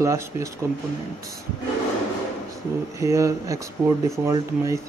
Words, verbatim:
class based components. So here export default my